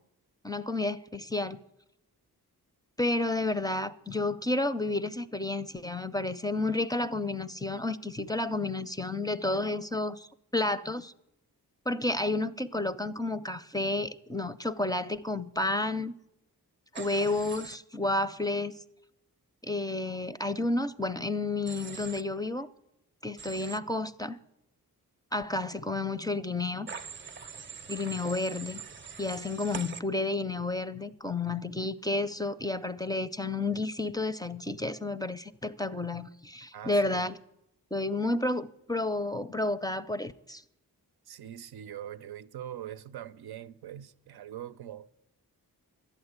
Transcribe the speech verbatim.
una comida especial. Pero de verdad, yo quiero vivir esa experiencia. Me parece muy rica la combinación o exquisita la combinación de todos esos platos, porque hay unos que colocan como café, no, chocolate con pan, huevos, waffles. Eh, hay unos, bueno, en mi, donde yo vivo, que estoy en la costa, acá se come mucho el guineo, el guineo verde, y hacen como un puré de guineo verde con mantequilla y queso, y aparte le echan un guisito de salchicha, eso me parece espectacular. Ah, De sí. verdad, estoy muy pro- pro- provocada por eso. Sí, sí, yo, yo he visto eso también, pues es algo como